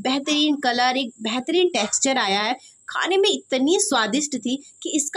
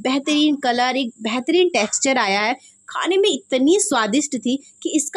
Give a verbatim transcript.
बेहतरीन कलर, एक बेहतरीन टेक्सचर आया है। खाने में इतनी स्वादिष्ट थी कि इसका